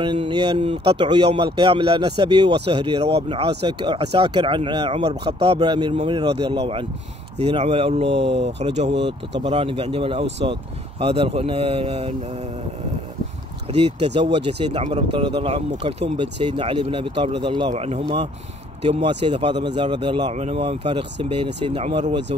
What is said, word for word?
ينقطع يوم القيامة إلى نسبي وصهري. رواه ابن عساكر عن عمر بن الخطاب أمير المؤمنين رضي الله عنه. نعم الله خرجه الطبراني في عجم الأوسط. هذا حديث تزوج سيدنا عمر رضي الله عنه أم كلثوم بنت سيدنا علي بن أبي طالب رضي الله عنهما، أمها سيدة فاطمة الزهراء رضي الله عنها، من فارق سن بين سيدنا عمر وزوجته.